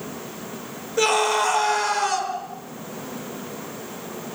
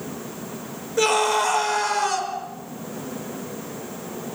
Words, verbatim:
No!